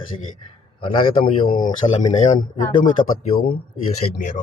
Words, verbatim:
Sige. Uh, nakita mo yung salamin na yan. Yung dumi tapat yung, yung side mirror.